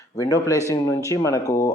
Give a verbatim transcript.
window placing నుంచి మనకు